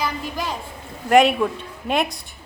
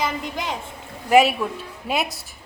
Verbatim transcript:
I am the best. Very good. Next.